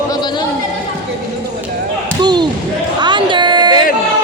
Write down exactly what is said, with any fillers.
Ganun. Two. Under.